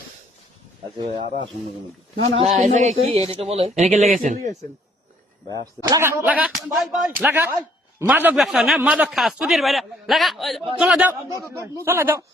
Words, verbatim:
আচ্ছা আর আসুন না না না কি এটা তো বলেন এনে কি লাগাইছেন লাগা লাগা লাগা মাদক ব্যবসা না মাদক খাস সুধীর ভাই লাগা চলা দাও চলা দাও